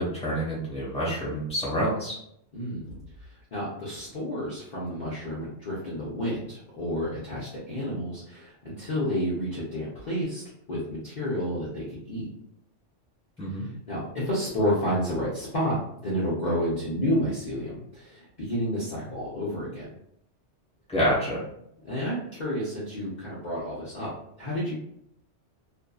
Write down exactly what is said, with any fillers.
turning into new mushrooms somewhere else. Now, if a spore finds the right spot, then it'll grow into new mycelium, beginning the cycle all over again. And I'm curious, since you kind of brought all this up, how did you